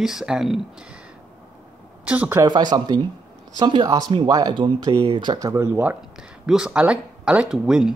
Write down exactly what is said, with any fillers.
And just to clarify something, some people ask me why I don't play Drag Driver Luard, because I like I like to win.